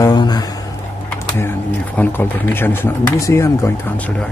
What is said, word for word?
And if on-call technician is not busy, I'm going to answer the